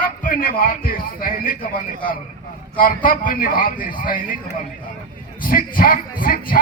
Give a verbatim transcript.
कर्तव्य निभाते सैनिक बनकर कर्तव्य निभाते सैनिक बनकर शिक्षक शिक्षा